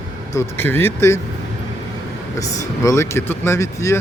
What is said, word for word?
Тут квіти, ось великі, тут навіть є